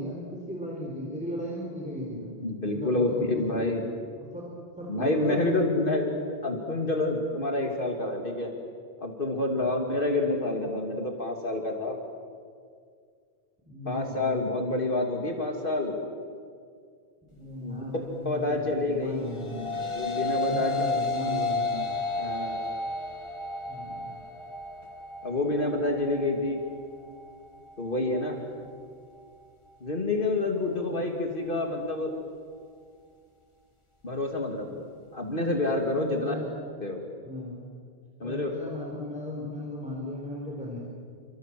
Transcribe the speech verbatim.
है, किसकी लड़ाई हुई थी, तेरी लड़ाई नहीं होती कभी भी। बिल्कुल लड़कों होती है लड़के भाई। और फर्क फर्क भाई फर्क मैं भी तो मैं अब तुम चलो तुम्हारा एक साल का था ठीक है। अब तुम खुद लगाओ मेरा कितने साल का था, मेरा तो पांच साल का था। पांच हम्म, साल बहुत बड़ी बात होती है, पांच साल। वो हाँ बिना बताए मान चले मान गई। लिया मैंने। वो बिना बताए च- हाँ मान लिया मैंने। हाँ, हम्म, अब वो बिना बताए चली गई थी। तो वही है ना। जिंदगी में देखो देखो भाई, किसी का मतलब भरोसा मत रखो। अपने से प्यार करो जितना मैं, कर सकते हो। हाँ, समझ अरे रहे हो। क्या मानता हूँ, मैं तो मैंने तो मान लिया, मैं उनके पैर नहीं